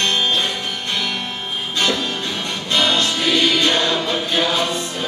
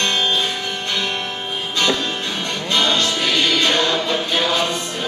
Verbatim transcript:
(no speech)